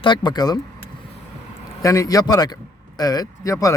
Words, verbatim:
Tak bakalım. Yani yaparak, evet, yaparak.